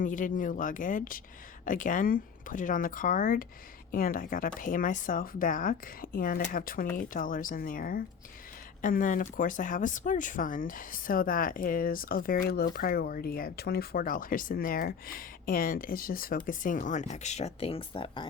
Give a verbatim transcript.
needed new luggage. Again, put it on the card, and I gotta pay myself back, and I have twenty-eight dollars in there. And then, of course, I have a splurge fund, so that is a very low priority. I have twenty-four dollars in there, and it's just focusing on extra things that I